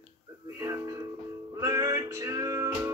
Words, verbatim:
But we have to learn to